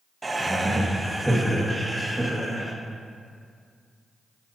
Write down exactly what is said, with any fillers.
(no speech)